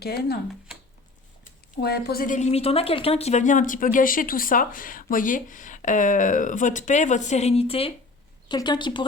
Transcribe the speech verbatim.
Ok, non. Ouais, poser des limites. On a quelqu'un qui va venir un petit peu gâcher tout ça, vous voyez, euh, votre paix, votre sérénité. Quelqu'un qui pourrait